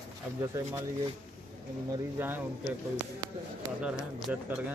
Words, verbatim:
अब जैसे मान लीजिए मरीज आए, उनके कोई फादर हैं, डेथ कर गए,